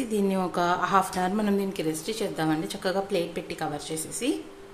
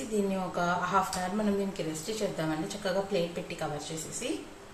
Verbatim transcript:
దీన్ని ఒక half an hour మనం దీనికి రెస్ట్ చేద్దామండి. చక్కగా ప్లేట్ పెట్టి కవర్ చేసేసి